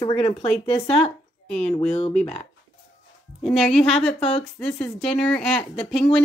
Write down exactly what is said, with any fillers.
So we're going to plate this up and we'll be back. And there you have it, folks. This is dinner at the Penguin